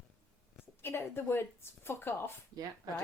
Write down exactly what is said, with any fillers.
you know, the words fuck off. Yeah, right?